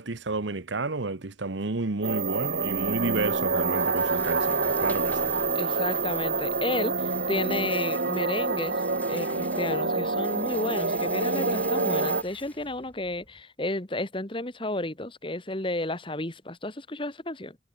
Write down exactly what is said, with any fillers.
artista dominicano, un artista muy, muy bueno y muy diverso realmente con sus canciones, claro que sí. Exactamente. Él tiene merengues eh, cristianos que son muy buenos y que tienen letras tan buenas. De hecho, él tiene uno que eh, está entre mis favoritos, que es el de Las Avispas. ¿Tú has escuchado esa canción?